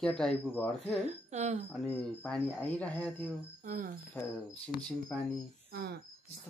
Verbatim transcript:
क्या टाइपको घर थियो है अनि पानी आइरहेको थियो सिमसिम पानी त्यस्तो